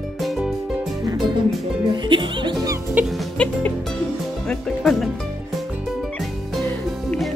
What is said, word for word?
ก็ต้องมีตัวเลือกแล้วก็ชน